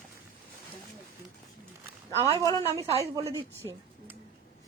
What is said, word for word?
আমায় বলো না, আমি সাইজ বলে দিচ্ছি।